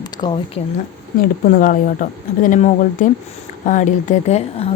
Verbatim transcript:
കോവയ്ക്കൊന്ന് ഞെടുപ്പൊന്ന് കളയും കേട്ടോ. അപ്പോൾ ഇതിൻ്റെ മുകളിലത്തെയും അടിയിലത്തെയൊക്കെ